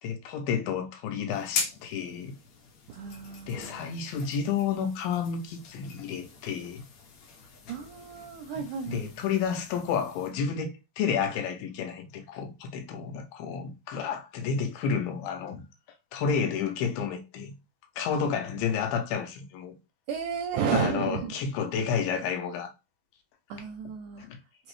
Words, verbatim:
でポテトを取り出してで最初自動の皮むき器に入れてあ、はいはい、で取り出すとこはこう自分で手で開けないといけないんでこうポテトがこうグワーって出てくるのをあのトレーで受け止めて顔とかに全然当たっちゃうんですよねもう、えー、あの結構でかいじゃがいもが。あ